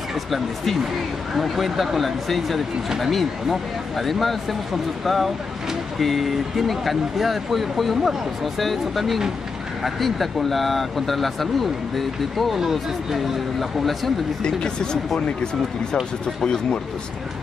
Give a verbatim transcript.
es clandestino, no cuenta con la licencia de funcionamiento, ¿no? Además hemos constatado que tienen cantidad de pollo, pollos muertos, o sea, eso también atenta con la, contra la salud de, de todos los, este, la población del distrito. ¿En qué se supone que son utilizados estos pollos muertos?